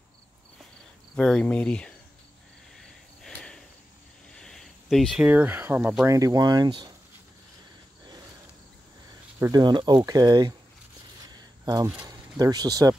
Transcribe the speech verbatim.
Very meaty. These here are my Brandywines. They're doing okay. Um, they're susceptible